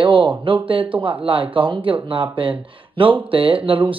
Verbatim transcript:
o no te tonga lai ka hongil na pen no te nalung